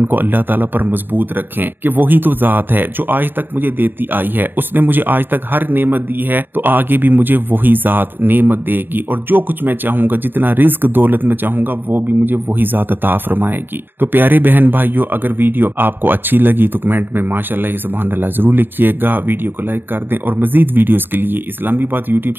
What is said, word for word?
को अल्लाह ताला पर मजबूत रखें कि वही तो ज़ात है जो आज तक मुझे देती आई है। उसने मुझे आज तक हर नेमत दी है तो आगे भी मुझे वही ज़ात नेमत देगी, और जो कुछ मैं चाहूंगा, जितना रिस्क दौलत में चाहूंगा, वो भी मुझे वही ज़ात अता फरमाएगी। तो प्यारे बहन भाइयों, अगर वीडियो आपको अच्छी लगी तो कमेंट में माशाअल्लाह सुभान अल्लाह जरूर लिखिएगा, वीडियो को लाइक कर दें, और मजीद वीडियोस के लिए इस्लामी बात यूट्यूब